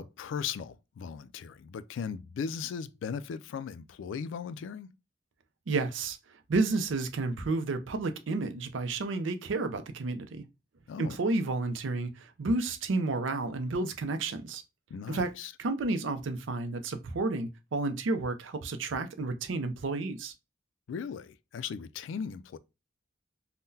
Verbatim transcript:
personal volunteering, but can businesses benefit from employee volunteering? Yes, businesses can improve their public image by showing they care about the community. Oh, Employee volunteering boosts team morale and builds connections. In fact, nice. companies often find that supporting volunteer work helps attract and retain employees. Really? Actually retaining employees.